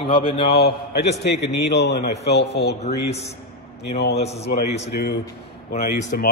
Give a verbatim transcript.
Hub it now. I just take a needle and I fill it full of grease. You know, this is what I used to do when I used to